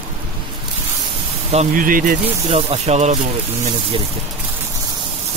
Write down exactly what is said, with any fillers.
Tam yüzeyde değil, biraz aşağılara doğru inmeniz gerekir.